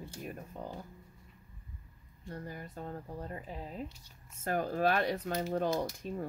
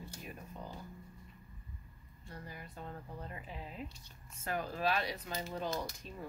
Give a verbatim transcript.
Beautiful. And then there's the one with the letter A. So that is my little Temu